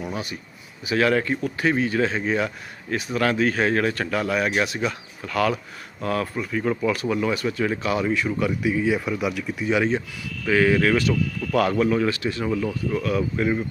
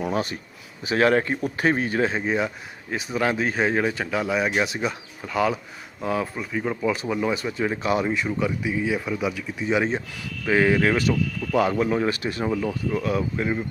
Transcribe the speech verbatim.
ਆਉਣਾ ਸੀ। ਦੱਸਿਆ ਜਾ ਰਿਹਾ ਕਿ ਉੱਥੇ ਵੀ ਜਿਹੜੇ ਹੈਗੇ ਆ ਇਸ ਤਰ੍ਹਾਂ ਦੀ ਹੈ ਜਿਹੜੇ ਝੰਡਾ ਲਾਇਆ ਗਿਆ ਸੀਗਾ। ਫਿਲਹਾਲ ਫਰੀਦਕੋਟ ਪੁਲਿਸ ਵੱਲੋਂ ਇਸ ਵਿੱਚ ਜਿਹੜੇ ਕਾਰਵਾਈ ਸ਼ੁਰੂ ਕਰ ਦਿੱਤੀ ਗਈ ਹੈ, ਐਫ ਆਈ ਆਰ ਦਰਜ ਕੀਤੀ ਜਾ ਰਹੀ ਹੈ। ਅਤੇ ਰੇਲਵੇ ਵਿਭਾਗ ਵੱਲੋਂ ਜਿਹੜੇ ਸਟੇਸ਼ਨ ਵੱਲੋਂ